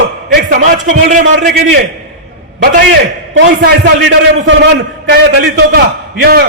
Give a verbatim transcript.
एक समाज को बोल रहे मारने के लिए। बताइए कौन सा ऐसा लीडर है मुसलमान का या दलितों का या